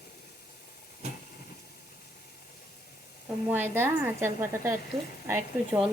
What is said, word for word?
তো ময়দা আঁচাল পাতাটা একটু আর একটু জল